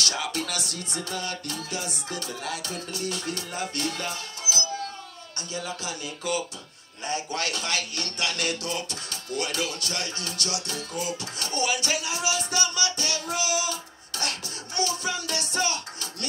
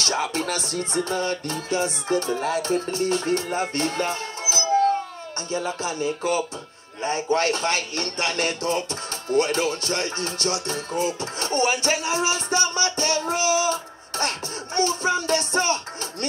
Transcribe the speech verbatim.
Shop in the streets in Adidas, them like when they live in La Vida. And girl I connect up, like Wi-Fi internet up. Boy don't try inja take up. One thing I rust down my terror. Move from the store.